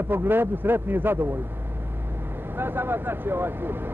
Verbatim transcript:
pogledu sretni i zadovoljni. Šta za vas znači ovaj put?